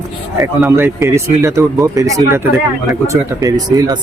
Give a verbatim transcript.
এখন আমরা এই ফেরিস হুইলটাতে উঠবো। ফেরিস হুইলটাতে দেখুন অনেক উঁচু একটা ফেরিস হুইল আছে।